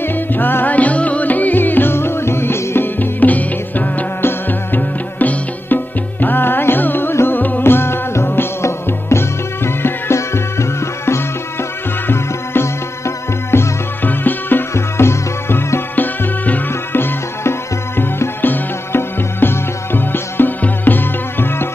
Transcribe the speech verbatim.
(no speech)